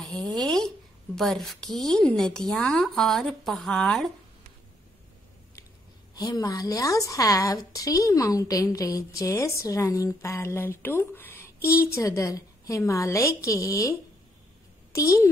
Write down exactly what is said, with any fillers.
है बर्फ की नदियां और पहाड़। Himalayas have three mountain ranges running parallel to each other. Himalaya के तीन